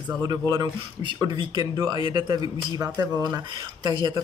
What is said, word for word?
vzalo dovolenou už od víkendu a jedete, využíváte volna, takže je to